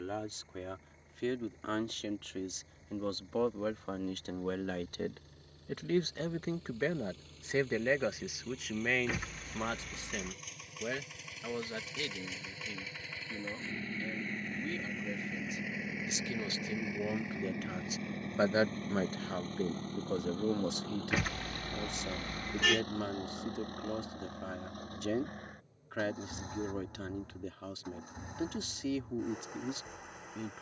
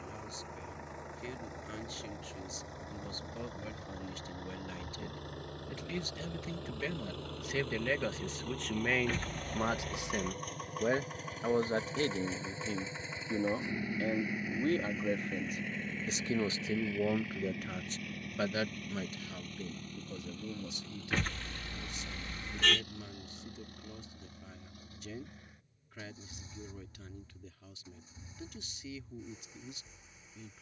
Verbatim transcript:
large square filled with ancient trees and was both well furnished and well lighted. It leaves everything to Bernard, save the legacies which remain much the same. Well, I was at Eden with him, you know, and we are great friends. The skin was still warm to their touch, but that might have been because the room was heated. Also, the dead man was seated close to the fire. Jane, cried Missus Gilroy, turning to the housemaid, don't you see who it is? It